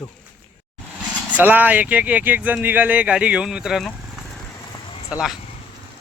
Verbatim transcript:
चला एक एक एक एक जण निघाले गाडी घेऊन मित्रांनो. चला